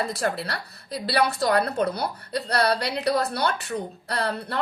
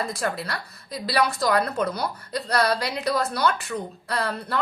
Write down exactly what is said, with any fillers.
இருந்துச்சு அப்படின்னா it belongs to ஆர்னு போடுவோம். If when it was not true,